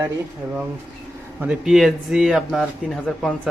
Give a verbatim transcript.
এবং আমাদের পিএসজি আপনার তিন হাজার পঞ্চাশ